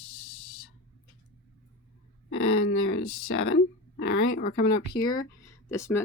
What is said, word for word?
and there's seven. All right, we're coming up here. This